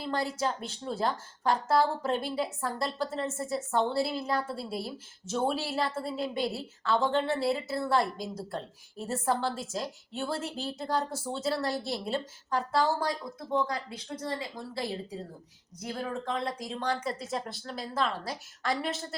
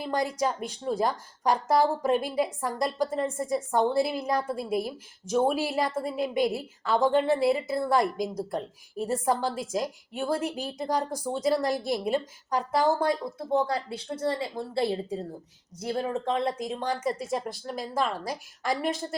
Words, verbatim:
മരിച്ച വിഷ്ണുജ ഭർത്താവ് പ്രവീണിന്റെ സങ്കല്പത്തിനനുസരിച്ച് സൗന്ദര്യമില്ലാത്തതിന്റെയും ജോലിയില്ലാത്തതിന്റെയും പേരിൽ അവഗണന നേരിട്ടിരുന്നതായി ബന്ധുക്കൾ. ഇത് സംബന്ധിച്ച് യുവതി വീട്ടുകാർക്ക് സൂചന നൽകിയെങ്കിലും ഭർത്താവുമായി ഒത്തുപോകാൻ വിഷ്ണുജ തന്നെ മുൻകൈ എടുത്തിരുന്നു. ജീവനൊടുക്കാനുള്ള തീരുമാനത്തിലെത്തിച്ച പ്രശ്നം എന്താണെന്ന് അന്വേഷണത്തിൽ